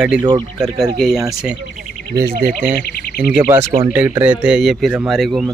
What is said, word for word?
गाड़ी लोड कर करके यहाँ से भेज देते हैं। इनके पास कॉन्टेक्ट रहते हैं, ये फिर हमारे को